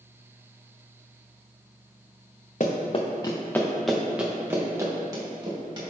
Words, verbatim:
(no speech)